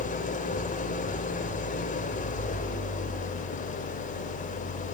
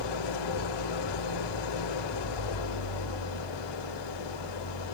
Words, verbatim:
(no speech)